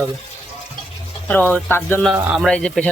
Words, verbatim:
হবে। তো তার জন্য আমরা এই যে পেশা